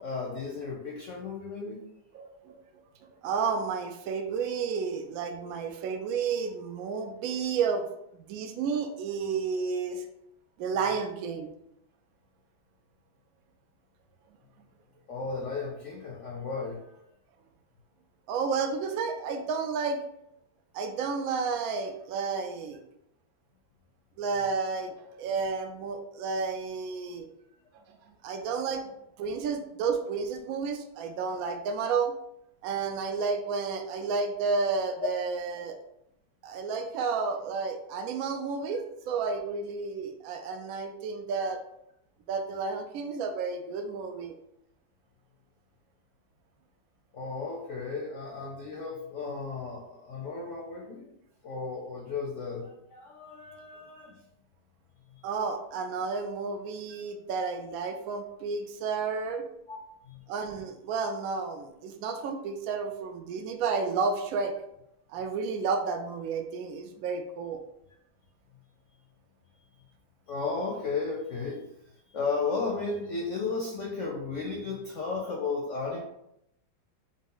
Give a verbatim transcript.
Uh, Disney or Pixar movie, maybe? Oh, my favorite, like my favorite movie of Disney is The Lion King. Oh, The Lion King, and why? Oh well, because I, I don't like I don't like like like uh, mo- like I don't like princess those princess movies. I don't like them at all. And I like when I like the the I like how like animal movies. So I really I, and I think that that The Lion King is a very good movie. Oh, okay. Uh, and do you have uh, a normal movie? Or, or just that? Oh, another movie that I like from Pixar. On well, no, it's not from Pixar or from Disney, but I love Shrek. I really love that movie. I think it's very cool. Oh, okay, okay. Uh, well, I mean, it, it was like a really good talk about anime